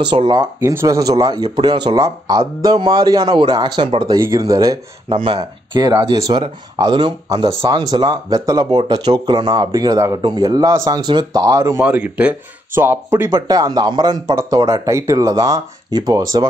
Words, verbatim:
சொல்லலாம், இன்ஸ்பிரேஷன் சொல்லலாம், எப்படியோ சொல்லலாம். அந்த மாதிரியான ஒரு ஆக்ஷன் படத்தை ஈகிருந்தார் நம்ம கே ராஜேஸ்வர். அதிலும் அந்த சாங்ஸ் எல்லாம் வெத்தலை போட்ட சோக்குலனா அப்படிங்கிறதாகட்டும் எல்லா சாங்ஸுமே தாறுமாறுகிட்டு. ஸோ அப்படிப்பட்ட அந்த அமரன் படத்தோட டைட்டிலில் தான் இப்போது சிவ